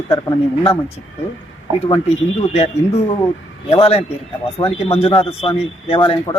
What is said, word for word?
తరపున మేము ఉన్నామని చెప్తూ ఇటువంటి హిందూ హిందూ దేవాలయం పేరిట వాస్తవానికి మంజునాథ స్వామి దేవాలయం కూడా